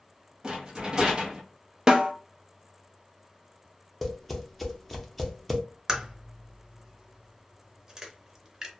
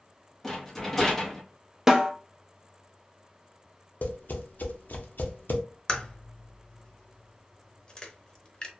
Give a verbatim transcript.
(no speech)